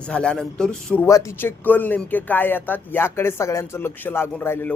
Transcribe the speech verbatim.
झाल्यानंतर सुरुवातीचे कल नेमके काय येतात याकडे सगळ्यांचं लक्ष लागून राहिलेलं